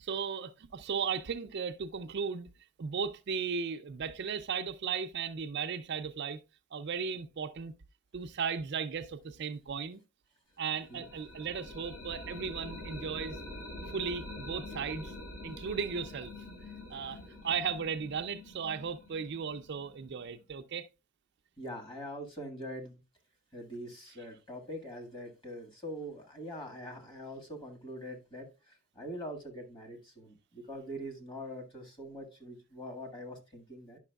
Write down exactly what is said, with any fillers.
So, so I think uh, to conclude, both the bachelor side of life and the married side of life are very important, two sides, I guess, of the same coin. And uh, uh, let us hope uh, everyone enjoys fully both sides, including yourself. Uh, I have already done it, so I hope uh, you also enjoy it. Okay. Yeah, I also enjoyed uh, this uh, topic as that. Uh, so uh, yeah, I, I also concluded that I will also get married soon because there is not so much which what what I was thinking that